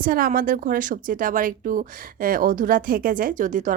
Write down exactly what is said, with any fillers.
এছাড়া আমাদের ঘরের সবজিটা আবার একটু অধুরা থেকে যায় যদি